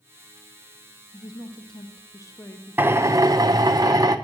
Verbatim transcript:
It is not attempt to persuade the